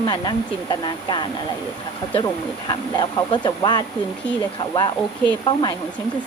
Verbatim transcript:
มานั่งจินตนาการอะไรเลยค่ะเขาจะลงมือทำแล้วเขาก็จะวาดพื้นที่เลยค่ะว่าโอเคเป้าหมายของฉันคือ